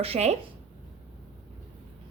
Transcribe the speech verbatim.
crochet.